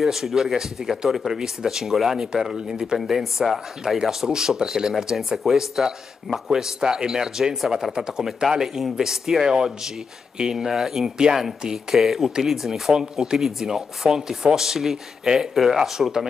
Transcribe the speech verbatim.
sui due rigassificatori previsti da Cingolani per l'indipendenza dal gas russo, perché l'emergenza è questa, ma questa emergenza va trattata come tale. Investire oggi in impianti che utilizzino, font, utilizzino fonti fossili è eh, assolutamente